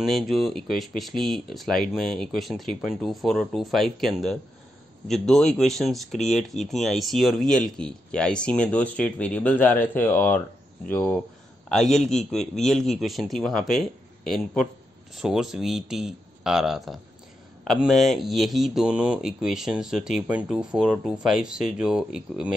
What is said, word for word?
ने जो इक्वेशन पिछली स्लाइड में equation three point two four और टू फाइव के अंदर जो दो इक्वेशंस क्रिएट की थी आईसी और वीएल की, कि आईसी में दो स्टेट वेरिएबल्स आ रहे थे और जो आईएल की वीएल की इक्वेशन थी वहाँ पे इनपुट सोर्स वीटी आ रहा था। अब मैं यही दोनों इक्वेशंस जो थ्री पॉइंट टू फोर और टू फाइव से जो